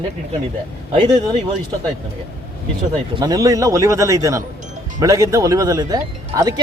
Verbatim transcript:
ಇಟ್ಕೊಂಡಿದ್ದೆ ಐದೈದು ಅಂದ್ರೆ ಇವಾಗ ಇಷ್ಟೊತ್ತಾಯ್ತು ನನಗೆ ಇಷ್ಟೊತ್ತಾಯ್ತು ನಾನೆಲ್ಲೂ ಇಲ್ಲ ಒಲಿವದಲ್ಲೇ ಇದ್ದೆ ನಾನು ಬೆಳಗ್ಗಿಂದ ಒಲಿವದಲ್ಲಿದ್ದೆ ಅದಕ್ಕೆ